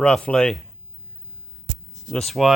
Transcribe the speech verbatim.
roughly this way.